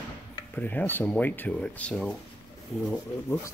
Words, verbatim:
but it has some weight to it, so, you know, it looks